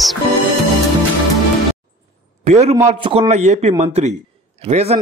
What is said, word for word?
పేరు మార్చుకున్న ఏపీ మంత్రి రీజన్